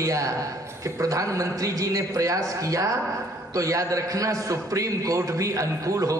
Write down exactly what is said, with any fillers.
कि प्रधानमंत्री जी ने प्रयास किया तो याद रखना सुप्रीम कोर्ट भी अनुकूल हो